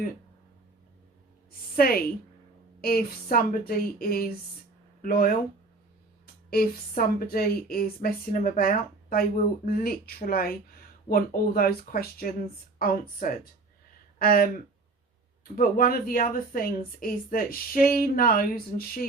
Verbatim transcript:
see if somebody is loyal. If somebody is messing them about, they will literally want all those questions answered. Um, but one of the other things is that she knows and she